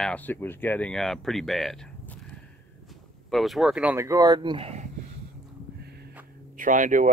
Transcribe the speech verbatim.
house, it was getting uh, pretty bad. But I was working on the garden, trying to